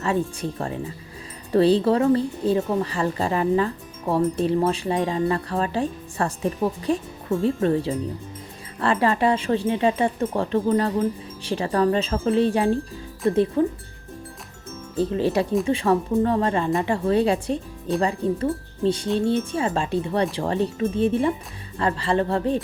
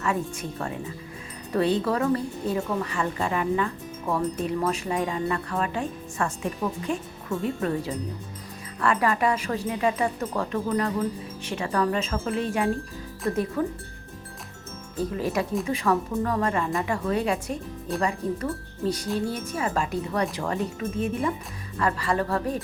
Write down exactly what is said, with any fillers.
আর ইচ্ছেই করে না। তো এই গরমে এরকম হালকা রান্না, কম তেল মশলায় রান্না খাওয়াটাই স্বাস্থ্যের পক্ষে খুবই প্রয়োজনীয়। আর ডাঁটা, সজনে ডাঁটার তো কত গুণাগুণ, সেটা তো আমরা সকলেই জানি। তো দেখুন এগুলো, এটা কিন্তু সম্পূর্ণ আমার রান্নাটা হয়ে গেছে। এবার কিন্তু মিশিয়ে নিয়েছি আর বাটি ধোয়া জল একটু দিয়ে দিলাম আর ভালোভাবে